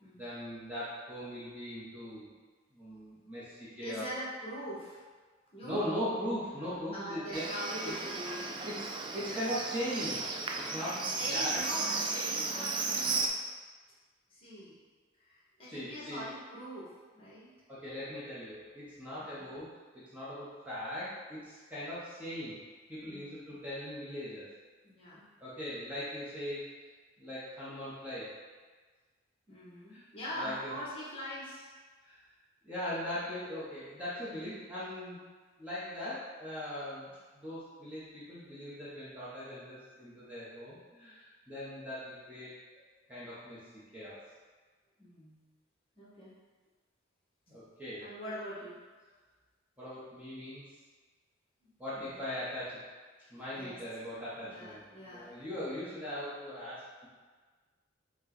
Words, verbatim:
then that phone will be into um, messy Is chaos. there a proof? No, You no proof, no proof. uh, It's then just how will it's you it's it's kind of saying. It's not saying? that. No, saying what? See, then it See, is see. all proof, right? Okay, let me tell you. It's not about it's not about fact. It's kind of saying. People use it to tell in villages. Yeah. Okay, like you said, like Hanuman fly. Mm-hmm. Yeah, Like of uh, course he flies. yeah, in that way. Okay, that's your belief, and like that, um, those village people believe that when tortoise enters into their home, then that will create kind of messy chaos. Hmm. Okay. Okay, And what about you? what about me means? What if I attach it, my meter Yes. about Yeah, attachment? yeah. Uh, you you should have to ask